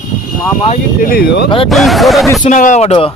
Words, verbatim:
మా మాకి తెలీదు ఫోటో తీస్తున్నా కదా వాడు